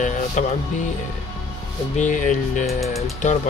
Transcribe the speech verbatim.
طبعا بالتربة